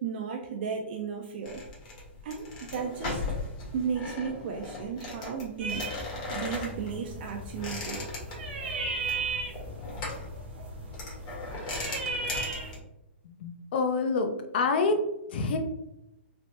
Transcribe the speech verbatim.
not their inner fear. And that just makes me question how deep these beliefs actually go. Oh, look, I think